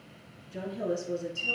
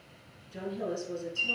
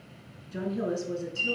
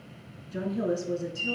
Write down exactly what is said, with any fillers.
John Hillis was a